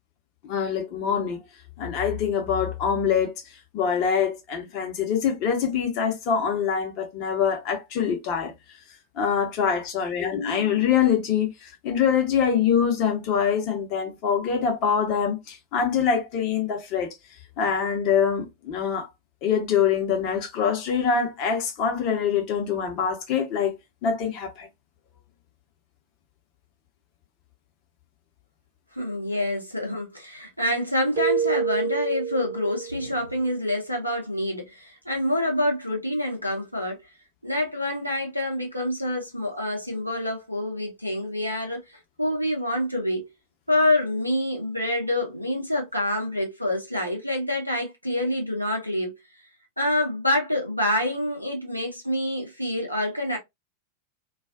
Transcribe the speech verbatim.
uh, like morning, and I think about omelets, boiled eggs, and fancy reci- recipes I saw online but never actually tried. Uh, tried, sorry, and I in reality, in reality, I use them twice and then forget about them until I clean the fridge, and um, uh, yet during the next grocery run, eggs confidently return to my basket like nothing happened. Hmm, Yes, and sometimes I wonder if uh, grocery shopping is less about need and more about routine and comfort. That one item becomes a, sm- a symbol of who we think we are, who we want to be. For me, bread uh, means a calm breakfast life like that I clearly do not live. Uh, but buying it makes me feel organized